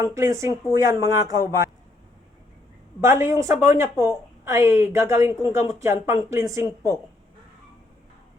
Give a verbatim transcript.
Ang cleansing po yan mga kaubayan. Bali yung sabaw niya po ay gagawin kong gamot yan pang cleansing po.